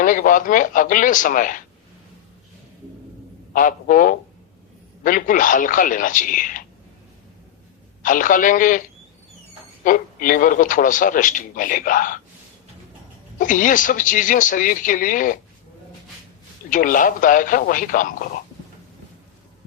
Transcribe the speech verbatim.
के बाद में अगले समय आपको बिल्कुल हल्का लेना चाहिए। हल्का लेंगे तो लीवर को थोड़ा सा रेस्ट भी मिलेगा। तो ये सब चीजें शरीर के लिए जो लाभदायक है वही काम करो।